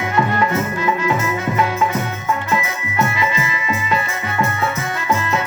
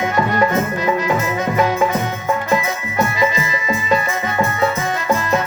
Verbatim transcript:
(no speech)